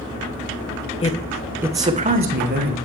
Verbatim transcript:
It, it surprised me very much.